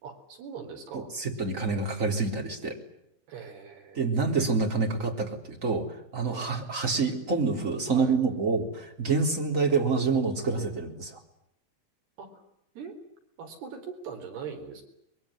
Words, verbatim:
あ、そうなんですか。セットに金がかかりすぎたりして。で、えなんでそんな金かかったかっていうと、あのは橋、ポンヌフそのものを原寸大で同じものを作らせてるんですよ。あ、えあそこで撮ったんじゃないんです